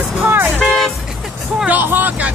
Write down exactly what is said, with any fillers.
Car, car. Don't honk at